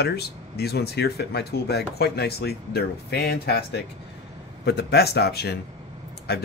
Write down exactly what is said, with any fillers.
cutters. These ones here fit my tool bag quite nicely. They're fantastic. But the best option